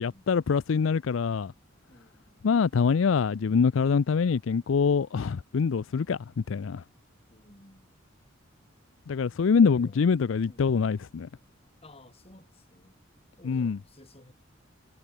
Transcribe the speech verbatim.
やったらプラスになるから、まあたまには自分の体のために健康運動するかみたいな。だからそういう面で僕ジムとか行ったことないですね。ああ、そうなんですね。うん。